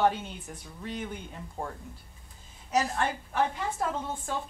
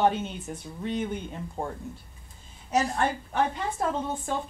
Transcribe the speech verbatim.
body needs is really important. And I, I passed out a little self